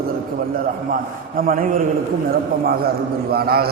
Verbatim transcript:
வல்ல ரஹ்மான் நம் அனைவர்களுக்கும் நிரப்பமாக அருள் புரிவானாக.